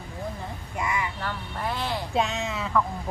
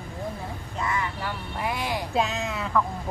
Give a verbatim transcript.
bốn nữa. Dạ. Năm bé. Cha hồng